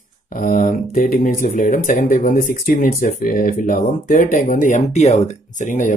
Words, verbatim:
Thirty மினிட்ஸ்ல fill ஆயிடும். Second pipe வந்து சிக்ஸ்டி மினிட்ஸ்ல ஃபில் ஆகும். தேர்ட் டேங்க் வந்து எம்டி ஆகுது. சரிங்களா?